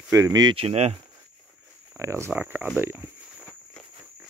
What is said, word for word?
permite, né? Aí as vacadas aí, ó.